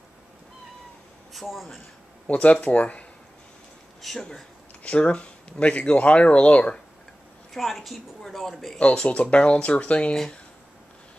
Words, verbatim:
Foreman. What's that for? Sugar. Sugar? Make it go higher or lower? Try to keep it where it ought to be. Oh, so it's a balancer thingy?